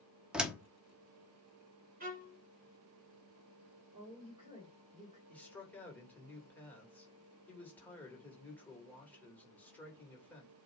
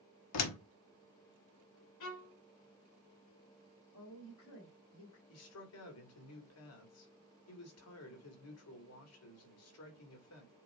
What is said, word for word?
Oh, you could. You could. He struck out into new paths. He was tired of his neutral washes and striking effect